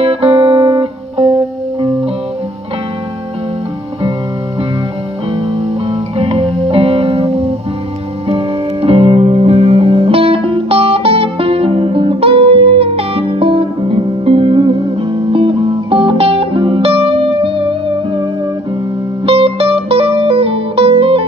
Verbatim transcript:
(no speech)